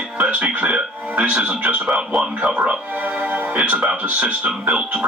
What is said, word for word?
Let's be clear, this isn't just about one cover-up. It's about a system built to